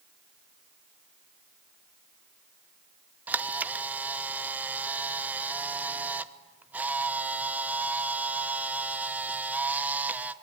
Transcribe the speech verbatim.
(no speech)